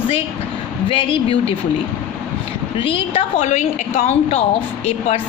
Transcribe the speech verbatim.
music very beautifully. Read the following account of a person